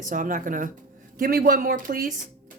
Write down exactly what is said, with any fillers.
So I'm not gonna... Give me one more, please.